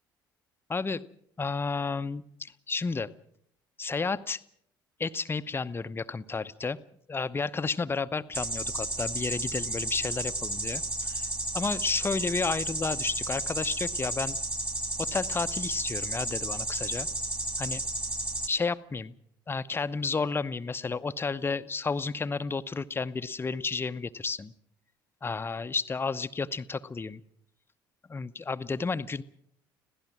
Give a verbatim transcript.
Abi, am, şimdi seyahat etmeyi planlıyorum yakın bir tarihte. Aa, Bir arkadaşımla beraber planlıyorduk hatta bir yere gidelim böyle bir şeyler yapalım diye. Ama şöyle bir ayrılığa düştük. Arkadaş diyor ki ya ben otel tatili istiyorum ya dedi bana kısaca. Hani şey yapmayayım, e, kendimi zorlamayayım. Mesela otelde havuzun kenarında otururken birisi benim içeceğimi getirsin. Aa, işte azıcık yatayım takılayım. Abi dedim hani gün